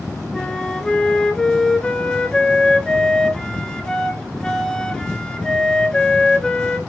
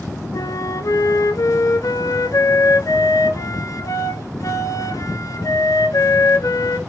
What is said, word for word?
(no speech)